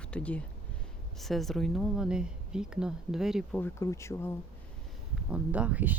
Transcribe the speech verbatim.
тоді все зруйноване, вікна, двері повикручувало. Он дах іще.